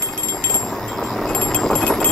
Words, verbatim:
(no speech)